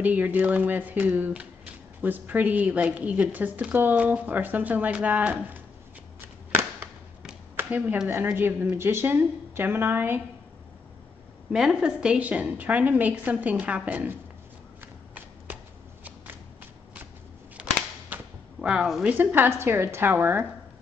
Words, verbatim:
you're dealing with who was pretty like egotistical or something like that. Okay, we have the energy of the Magician, Gemini. Manifestation, trying to make something happen. Wow, recent past here, a Tower.